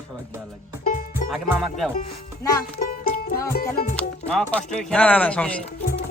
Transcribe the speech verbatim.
সবাই দেওয়া লাগবে। আগে মামাকে দাও। না মামা কেন দিবে? মামা কষ্ট হয়ে খেলা। না না সমস্যা